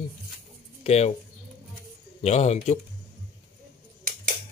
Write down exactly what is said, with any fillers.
keo nhỏ hơn chút.